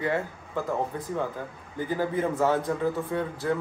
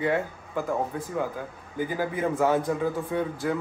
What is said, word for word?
है, पता ऑब्वियस ही बात है, लेकिन अभी रमज़ान चल रहा है तो फिर जिम